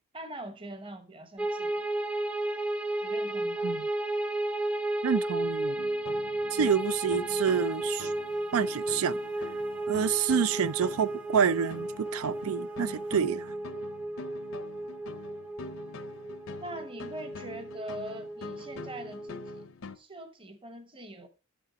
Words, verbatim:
那那我觉得那种比较像是，你认同吗？嗯，认同你。自由不是一次换选项，而是选择后不怪人、不逃避，那才对呀、那你会觉得你现在的自己是有几分的自由？